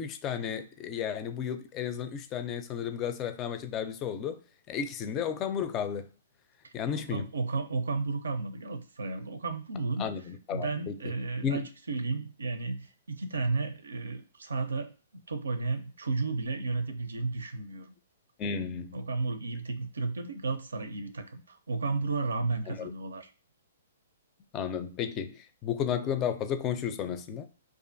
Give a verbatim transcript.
üç tane, yani bu yıl en azından üç tane sanırım Galatasaray Fenerbahçe derbisi oldu. Ya ikisinde Okan Buruk aldı. Yanlış Okan, mıyım? Okan, Okan Buruk almadı Galatasaray aldı. Okan Buruk'un Anladım. Tamam. ben Peki. e, Yine açık söyleyeyim yani iki tane e, sahada top oynayan çocuğu bile yönetebileceğini düşünmüyorum. Hmm, Okan Buruk iyi bir teknik direktör değil, Galatasaray iyi bir takım. Okan Buruk'a rağmen anladım. kazanıyorlar. Anladım. Peki. Bu konu hakkında daha fazla konuşuruz sonrasında.